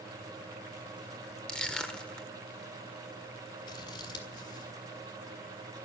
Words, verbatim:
(no speech)